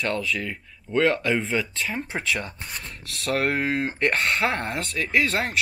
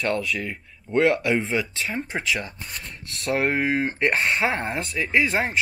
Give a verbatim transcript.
tells you we're over temperature. So it has, it is actually